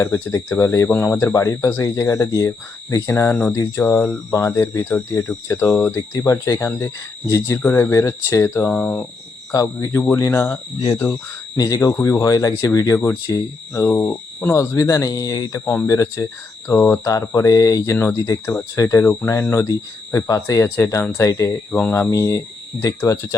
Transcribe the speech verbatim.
করছে দেখতে পেলে। এবং আমাদের বাড়ির পাশে এই জায়গাটা দিয়ে দেখছি না নদীর জল বাঁধের ভিতর দিয়ে ঢুকছে। তো দেখতেই পাচ্ছ এখান দিয়ে ঝিরঝির করে বেরোচ্ছে। তো কাউকে কিছু বলি না, যেহেতু নিজেকেও খুবই ভয় লাগছে, ভিডিও করছি, তো কোনো অসুবিধা নেই, এইটা কম বেরোচ্ছে। তো তারপরে এই যে নদী দেখতে পাচ্ছ, এটা রূপনারায়ণ নদী ওই পাশেই আছে ডান সাইডে। এবং আমি দেখতে পাচ্ছ